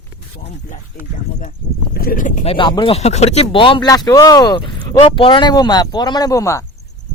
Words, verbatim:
bomb blast भाई बाबू करछि bomb blast ओ ओ परमाणु बोमा परमाणु बोमा